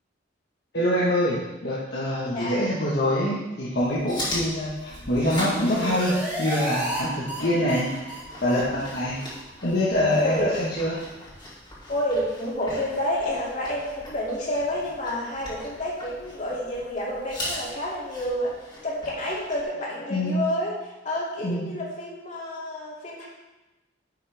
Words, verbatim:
Hello em ơi, đợt ờ, nghỉ lễ Dạ, vừa rồi ấy thì có mấy bộ phim ờ, mới ra mắt cũng rất hay như là Thám Tử Kiên này và Lật Mặt này. Không biết ờ, em đã xem chưa? ôi những bộ phim đấy em thật ra em cũng định đi xem ấy, nhưng mà hai bộ phim đấy cũng gọi là dạo dạo gần đây cũng là khá là nhiều tranh cãi từ các bạn Ừ. reviewer ấy. Ờ, kiểu giống như Ừ. là phim ờ, phim